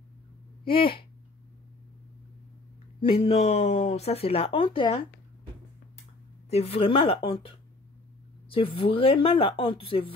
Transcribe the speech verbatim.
Eh. Mais non, ça c'est la honte, hein. C'est vraiment la honte. C'est vraiment la honte. C'est